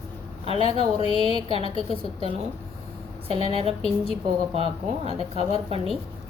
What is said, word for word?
அழகாக ஒரே கணக்குக்கு சுற்றணும். சில நேரம் பிஞ்சி போக பார்க்கும், அதை கவர் பண்ணி